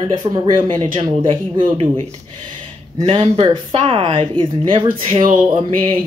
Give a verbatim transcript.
That from a real man in general, that he will do it. Number five is never tell a man